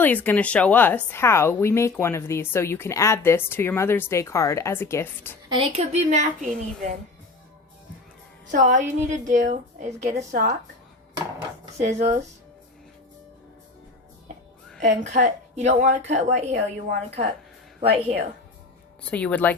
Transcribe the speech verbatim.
He's going to show us how we make one of these, so you can add this to your Mother's Day card as a gift. And it could be matching even. So all you need to do is get a sock, scissors, and cut. You don't want to cut white heel, you want to cut white heel. So you would like